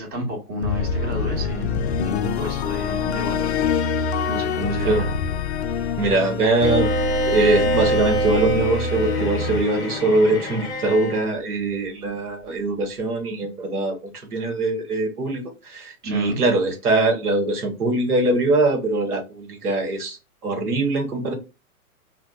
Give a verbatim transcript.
tampoco una vez te gradúes en un puesto de, de valor. No sé cómo se llama. Mira, acá eh, básicamente igual un negocio porque igual se privatizó de hecho en dictadura eh, la educación y en verdad muchos bienes de, eh, públicos. Sí. Y claro, está la educación pública y la privada, pero la pública es horrible en comparación